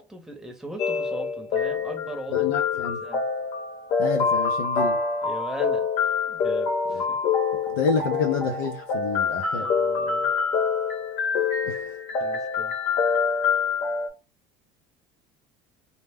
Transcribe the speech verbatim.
في سهولته في صعوبته، انت فاهم؟ اكبر عضو في لا الانسان. عارف يا باشا الجن. يا ولد جامد. كنت قايل لك قبل كده ان انا دحيح في الاحياء. خلص كده.